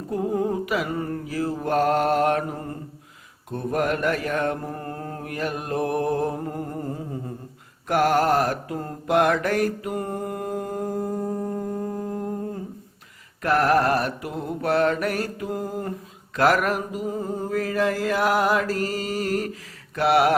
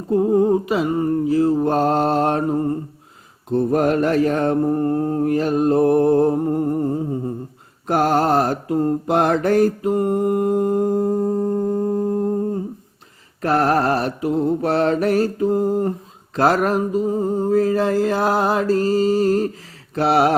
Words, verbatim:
కూతన్యువాను కువలయము ఎల్లోము காத்தும் படைத்தும் காத்தும் படைத்தும் கறந்தும் விளையாடி கா